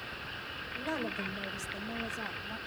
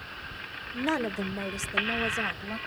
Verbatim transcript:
None of them noticed the Noah's Ark